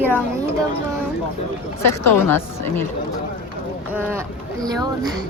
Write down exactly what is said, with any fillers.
Пірамідами. Це хто у нас, Еміль? Е, Леон.